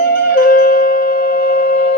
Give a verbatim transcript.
(no speech)